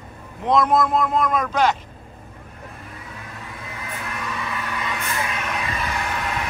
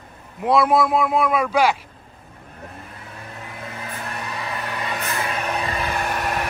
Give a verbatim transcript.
More, more, more, more, more, back.